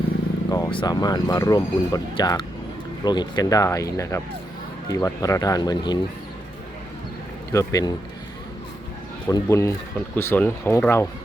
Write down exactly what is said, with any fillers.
ก็สามารถมาร่วมบุญบริจาคโลหิตกันได้นะครับที่วัดพระธาตุเมืองหินเพื่อเป็นผลบุญผลกุศลของเรา